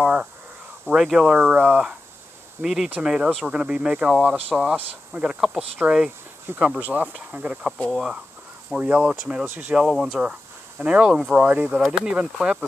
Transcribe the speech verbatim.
Our regular uh, meaty tomatoes, we're going to be making a lot of sauce. We've got a couple stray cucumbers left. I've got a couple uh, more yellow tomatoes. These yellow ones are an heirloom variety that I didn't even plant this